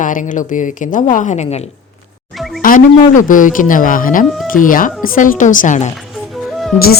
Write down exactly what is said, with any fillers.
താരങ്ങൾ ഉപയോഗിക്കുന്ന വാഹനങ്ങൾ. അനുമോൾ ഉപയോഗിക്കുന്ന വാഹനം കിയ സെൽറ്റോസ് ആണ്. ജിസ